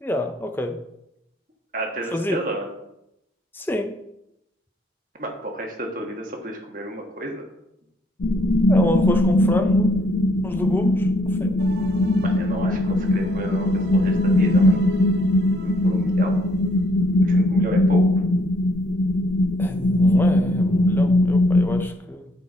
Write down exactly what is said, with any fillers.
Yeah, ok. Ah, tens a Fazia. certeza? Sim. Mano, para o resto da tua vida só podes comer uma coisa? É um arroz com frango, uns legumes, enfim. Mano, eu não acho que conseguiria comer a mesma coisa pelo resto da vida, mano. Por um milhão. Acho que um milhão é pouco. É, não é, é um milhão. Eu, pá, eu acho que